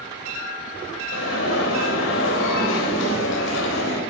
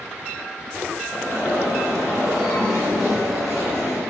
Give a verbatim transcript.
(no speech)